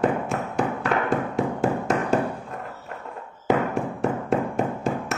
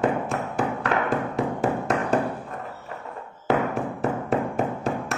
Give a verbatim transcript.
(no speech)